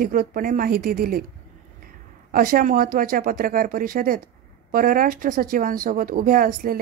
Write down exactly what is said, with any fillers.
अधिकृतपणे माहिती दिली. अशा महत्त्वाच्या पत्रकार परिषदेत परराष्ट्र सचिवांसोबत उभ्या असलेल्या